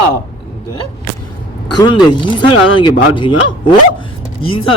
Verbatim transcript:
아, 근데? 그런데 인사를 안 하는 게 말이 되냐? 어? 인사